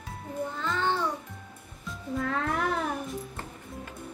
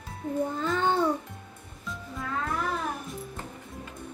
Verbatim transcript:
Wow! Wow!